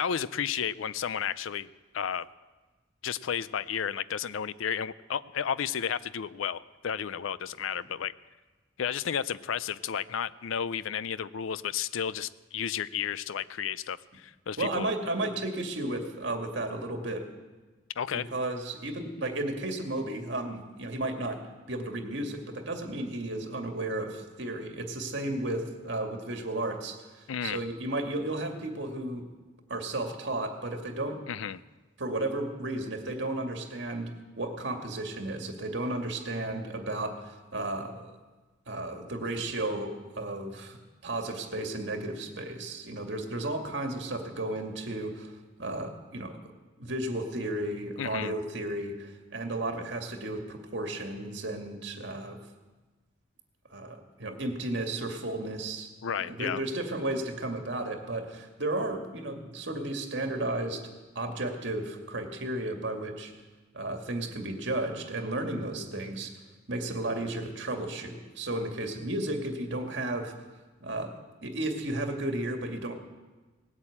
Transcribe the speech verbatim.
I always appreciate when someone actually uh, just plays by ear and like doesn't know any theory. And obviously they have to do it well. If they're not doing it well, it doesn't matter. But like, yeah, I just think that's impressive to like not know even any of the rules, but still just use your ears to like create stuff. Those well, people. I might I might take issue with uh, with that a little bit. Okay. Because even like in the case of Moby, um, you know, he might not be able to read music, but that doesn't mean he is unaware of theory. It's the same with uh, with visual arts. Mm. So you might you'll, you'll have people who are self-taught, but if they don't, mm-hmm. for whatever reason, if they don't understand what composition is, if they don't understand about uh, uh, the ratio of positive space and negative space, you know, there's there's all kinds of stuff that go into, uh, you know, visual theory, mm-hmm. audio theory, and a lot of it has to do with proportions and uh, uh, you know, emptiness or fullness. Right. There, yeah. There's different ways to come about it, but there are, you know, sort of these standardized objective criteria by which uh, things can be judged, and learning those things makes it a lot easier to troubleshoot. So in the case of music, if you don't have, uh, if you have a good ear but you don't